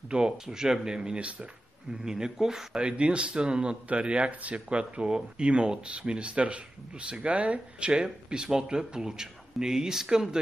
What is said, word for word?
до служебния министър Минеков. Единствената реакция, която има от министерството до сега е, че писмото е получено. Не искам да